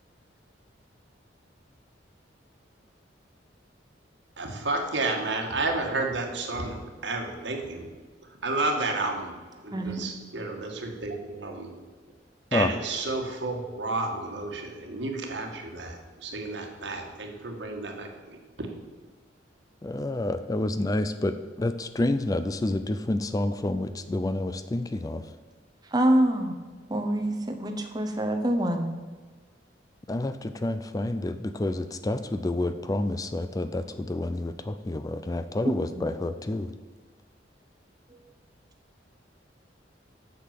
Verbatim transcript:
Fuck yeah, man. I haven't heard that song ever. Thank you. I love that album. That's, you know, that's her thing. Um, and oh. It's so full of raw emotion. And you capture that, singing that back. Thank you for bringing that back to me. Ah, that was nice, but that's strange now. This is a different song from which the one I was thinking of. Oh, what were you th- which was the other one? I'll have to try and find it because it starts with the word promise, so I thought that's what the one you were talking about, and I thought it was by her too.